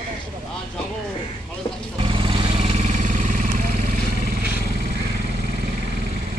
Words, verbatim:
아, 저거 바로 삽시다.